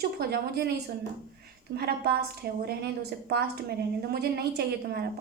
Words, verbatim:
चुप हो जाओ, मुझे नहीं सुनना। तुम्हारा पास्ट है वो, रहने दो, उसे पास्ट में रहने दो, मुझे नहीं चाहिए तुम्हारा